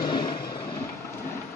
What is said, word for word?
(no speech)